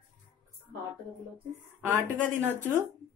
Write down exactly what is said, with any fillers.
హాట్గా తినొచ్చు